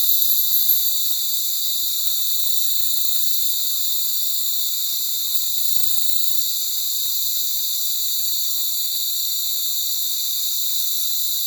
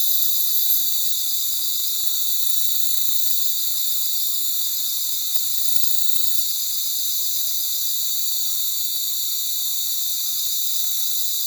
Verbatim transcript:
(no speech)